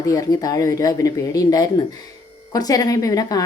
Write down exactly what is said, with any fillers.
അത് ഇറങ്ങി താഴെ വരിക. ഇവന് പേടിയുണ്ടായിരുന്നു. കുറച്ച് നേരം കഴിയുമ്പോൾ ഇവനെ